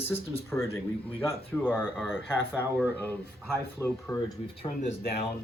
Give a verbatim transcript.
Systems purging. We, we got through our, our half hour of high flow purge. We've turned this down